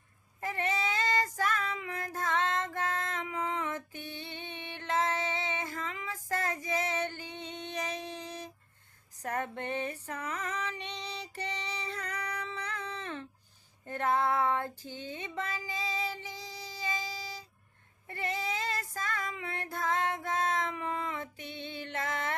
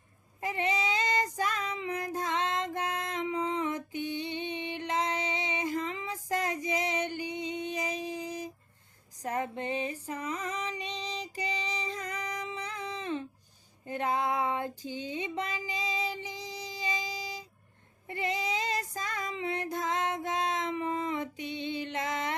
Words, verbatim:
रेशम धागा मोती लय हम सजलिए सब सोने के हम राखी बनेलिए रेशम धागा मोती लय